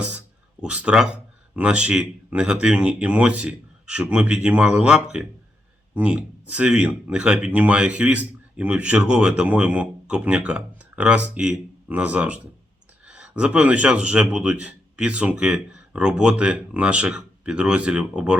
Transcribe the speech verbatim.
у страх, наші негативні емоції, щоб ми піднімали лапки? Ні, це він. Нехай піднімає хвіст, і ми вчергове дамо йому копняка. Раз і назавжди. За певний час вже будуть підсумки роботи наших підрозділів оборони.